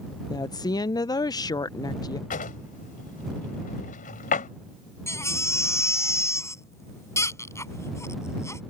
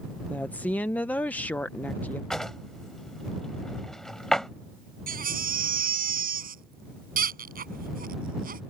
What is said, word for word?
That's the end of those short necks.